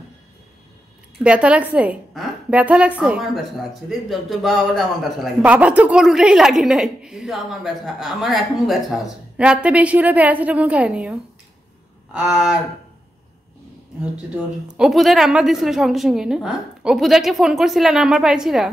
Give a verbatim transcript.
ব্যথা লাগছে? হ্যাঁ ব্যথা লাগছে? আমার ব্যথা লাগছে রে, তো বাবা বলে আমার ব্যথা লাগে। বাবা তো কোনোটাই লাগে নাই, কিন্তু আমার ব্যথা, আমার এখনো ব্যথা আছে। রাতে বেশি হলে প্যারাসিটামল খাই নিও। আর হচ্ছে তোর অপুদার নাম্বার দিছিল সঙ্গে সঙ্গে না? অপুদাকে ফোন করছিলেন, নাম্বার পাইছিলা?